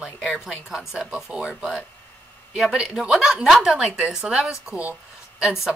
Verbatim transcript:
like airplane concept before, but yeah, but it, well, not not done like this, so that was cool and stuff.